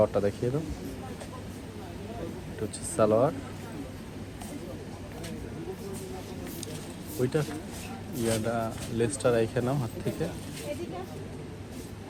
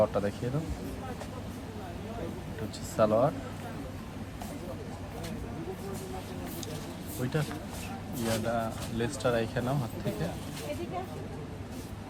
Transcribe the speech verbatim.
সালোয়ারটা দেখিয়ে দাও, এটা হচ্ছে সালোয়ার। ওইটা ইয়াটা লেসটা রেখে নাও হাত থেকে।